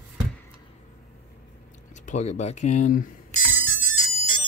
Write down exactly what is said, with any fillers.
Let's plug it back in.